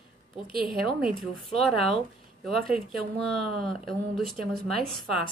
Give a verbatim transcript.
porque realmente o floral, eu acredito que é, uma, é um dos temas mais fáceis